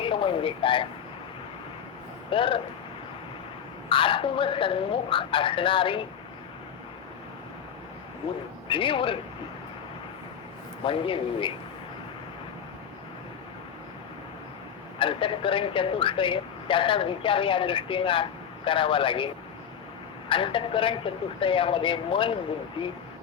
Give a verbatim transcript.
म्हणजे काय तर आत्मसन्मुख असणारी बुद्धिवृत्ती म्हणजे विवेक. अंतःकरण चतुष्टय त्याचा विचार या दृष्टीने करावा लागेल. अंतःकरण चतुष्टयामध्ये मन बुद्धी